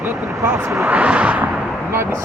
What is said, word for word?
Nothing impossible. You might be